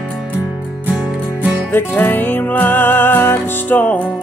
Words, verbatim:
They came like a storm